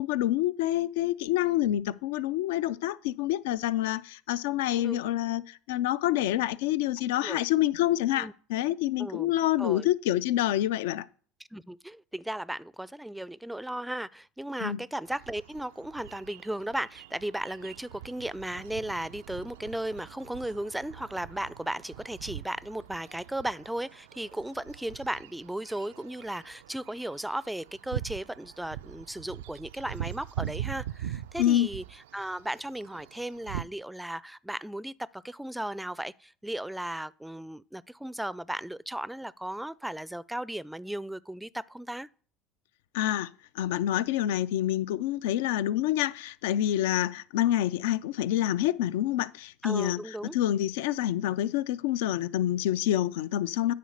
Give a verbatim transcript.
không có đúng cái cái kỹ năng, rồi mình tập không có đúng với động tác thì không biết là rằng là, à, sau này Đúng. liệu là, ờ, nó có để lại cái điều gì đó Ừm. hại cho mình không chẳng hạn. Ừm. Đấy, thì mình cũng Ừ, lo đủ rồi. thứ kiểu trên đời như vậy bạn ạ. Tính ra là bạn cũng có rất là nhiều những cái nỗi lo ha. Nhưng mà Ừm. cái cảm giác đấy nó cũng hoàn toàn bình thường đó bạn. Tại vì bạn là người chưa có kinh nghiệm mà, nên là đi tới một cái nơi mà không có người hướng dẫn, hoặc là bạn của bạn chỉ có thể chỉ bạn cho một vài cái cơ bản thôi ấy, thì cũng vẫn khiến cho bạn bị bối rối, cũng như là chưa có hiểu rõ về cái cơ chế vận ờ, sử dụng của những cái loại máy móc ở đấy ha. Thế Ừm. thì, ờ, bạn cho mình hỏi thêm là liệu là bạn muốn đi tập vào cái khung giờ nào vậy? Liệu là, ừm, là cái khung giờ mà bạn lựa chọn á là có phải là giờ cao điểm mà nhiều người cùng đi tập không ta? À, ờ, bạn nói cái điều này thì mình cũng thấy là đúng đó nha. Tại vì là ban ngày thì ai cũng phải đi làm hết mà, đúng không bạn? Thì, Ờ, ờ, đúng, ờ, đúng. thường thì sẽ rảnh vào cái cái khung giờ là tầm chiều chiều, khoảng tầm sau năm